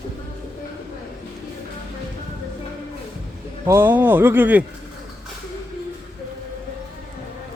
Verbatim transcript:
어, 여기 여기